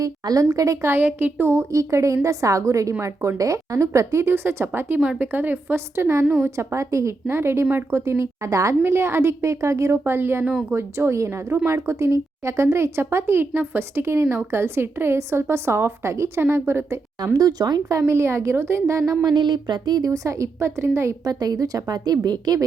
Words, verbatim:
ಅಲ್ಲೊಂದ್ ಕಡೆ ಕಾಯಕ್ಕಿಟ್ಟು ಈ ಕಡೆಯಿಂದ ಸಾಗು ರೆಡಿ ಮಾಡ್ಕೊಂಡೆ. ನಾನು ಪ್ರತಿ ದಿವಸ ಚಪಾತಿ ಮಾಡ್ಬೇಕಾದ್ರೆ ಫಸ್ಟ್ ನಾನು ಚಪಾತಿ ಹಿಟ್ಟನ್ನ ರೆಡಿ ಮಾಡ್ಕೋತೀನಿ. ಅದಾದ್ಮೇಲೆ ಅದಕ್ಕೆ ಬೇಕಾಗಿರೋ ಪಲ್ಯನೋ ಗೊಜ್ಜೋ ಏನಾದ್ರೂ ಮಾಡ್ಕೋತೀನಿ. ಯಾಕಂದ್ರೆ ಚಪಾತಿ ಹಿಟ್ಟನ್ನ ಫಸ್ಟಿಗೆನೆ ನಾವು ಕಲ್ಸಿಟ್ರೆ ಸ್ವಲ್ಪ ಸಾಫ್ಟ್ ಆಗಿ ಚೆನ್ನಾಗಿ ಬರುತ್ತೆ. ನಮ್ದು ಜಾಯಿಂಟ್ ಫ್ಯಾಮಿಲಿ ಆಗಿರೋದ್ರಿಂದ ನಮ್ಮ ಮನೇಲಿ ಪ್ರತಿ ದಿವಸ ಇಪ್ಪತ್ತರಿಂದ ಇಪ್ಪತ್ತೈದು ಚಪಾತಿ ಬೇಕೇ ಬೇಕು.